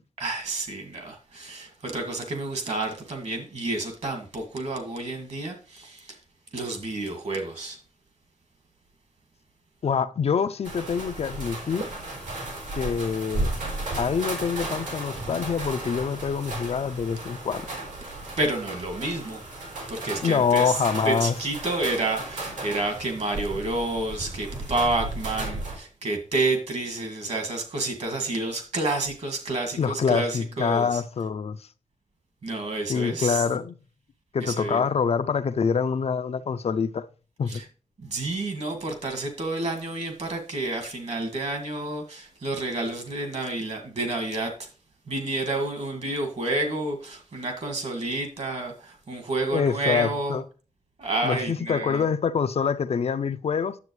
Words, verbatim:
Ah, sí, no. Otra cosa que me gusta harto también, y eso tampoco lo hago hoy en día, los videojuegos. Guau, yo sí te tengo que admitir que ahí no tengo tanta nostalgia porque yo me pego mis jugadas de vez en cuando. Pero no es lo mismo, porque es que No, antes de jamás. chiquito era, era que Mario Bros, que Pac-Man, que Tetris, eh, o sea, esas cositas así, los clásicos, Los clásicos, clásicos. clasicazos. No, eso Sí, es, claro. Que te eso tocaba es. rogar para que te dieran una, una consolita. Sí, no, portarse todo el año bien para que a final de año los regalos de Navidad, de Navidad viniera un, un videojuego, una consolita, un juego nuevo. Exacto. No sé Ay, si te acuerdas no. de esta consola que tenía mil juegos.